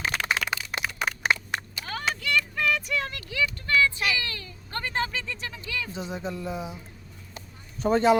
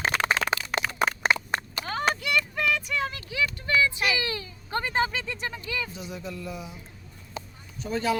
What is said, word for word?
ও gift পেয়েছি, আমি gift পেয়েছি কবিতা আবৃত্তির জন্য গিফট। জাযাকাল্লাহ। সবাইকে